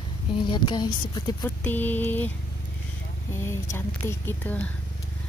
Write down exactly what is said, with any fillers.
Ini lihat guys, putih-putih, eh, cantik gitu.